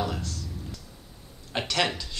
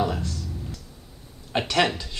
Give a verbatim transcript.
A tent